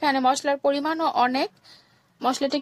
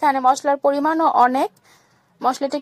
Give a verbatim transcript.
এখানে মশলার পরিমাণও অনেক। মশলাটা